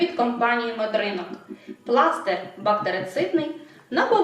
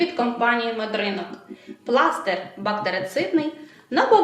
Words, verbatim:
від компанії Медринок. Пластир бактерицидний на